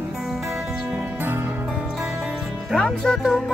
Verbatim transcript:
From sa